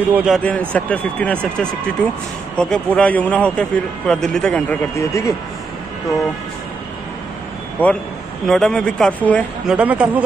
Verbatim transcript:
फिर वो जाते हैं सेक्टर फिफ्टीन है सेक्टर सिक्सटी टू होके पूरा यमुना होके फिर पूरा दिल्ली तक एंटर करती है। ठीक है, तो और नोएडा में भी कर्फ्यू है। नोएडा में कर्फ्यू